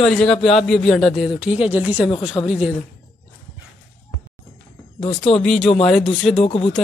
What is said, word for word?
वाली जगह पे आप भी अभी अंडा दे दो, ठीक है, जल्दी से हमें खुशखबरी दे दो। दोस्तों अभी जो हमारे दूसरे दो कबूतर